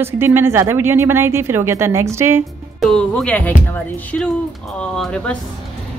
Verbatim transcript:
उसके दिन मैंने ज़्यादा वीडियो नहीं बनाई थी, फिर हो गया था नेक्स्ट डे, तो हो गया है कि नवारी शुरू और बस